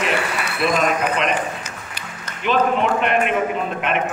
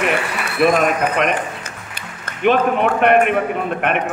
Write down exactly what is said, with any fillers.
ಜೋರಾದ ಚಪ್ಪಾಳೆ. ಇವತ್ತು ನೋಡ್ತಾ ಇದ್ರೆ ಇವತ್ತಿನ ಒಂದು ಕಾರ್ಯಕ್ರಮ